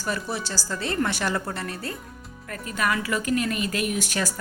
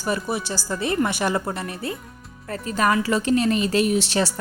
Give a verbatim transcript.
వరకు వచ్చేస్తుంది మసాలా పొడి అనేది. ప్రతి దాంట్లోకి నేను ఇదే యూజ్ చేస్తాను.